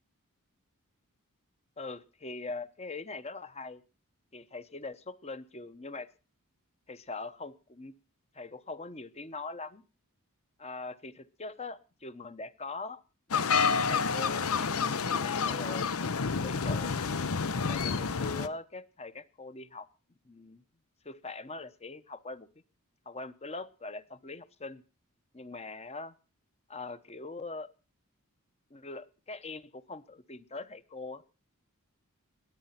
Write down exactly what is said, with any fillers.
Ừ thì à, cái ý này rất là hay, thì thầy sẽ đề xuất lên trường, nhưng mà thầy sợ không cũng thầy cũng không có nhiều tiếng nói lắm. À, thì thực chất á, trường mình đã có ờ, thầy cô ờ, rồi với chỗ, tại vì hồi xưa á, các thầy các cô đi học ừm, sư phạm á, là sẽ học qua một cái học qua một cái lớp gọi là tâm lý học sinh. Nhưng mà á, ờ, kiểu ờ, l- các em cũng không tự tìm tới thầy cô á.